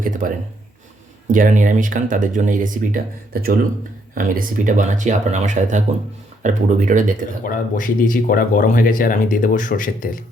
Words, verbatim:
খেতে পারেন। যারা নিরামিষ খান তাদের জন্য এই রেসিপিটা। তা চলুন আমি রেসিপিটা বানাচ্ছি, আপনারা আমার সাথে থাকুন আর পুরো ভিডিওটা দেখতে থাকুন। কড়া বসিয়ে দিয়েছি, কড়া গরম হয়ে গেছে আর আমি দিয়ে দেবো সরষের তেল।